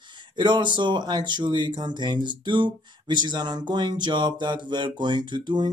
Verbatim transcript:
It also actually contains do, which is an ongoing job that we're going to do in